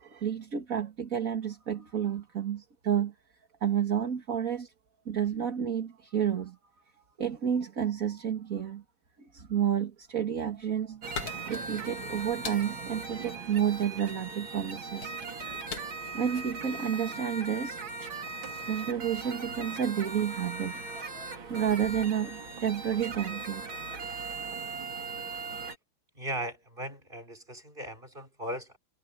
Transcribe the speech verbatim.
leads to practical and respectful outcomes. The Amazon forest does not need heroes, it needs consistent care. Small, steady actions repeated over time can protect more than dramatic promises. When people understand this, conservation becomes a daily habit rather than a temporary campaign. Yeah, when uh, discussing the Amazon forest,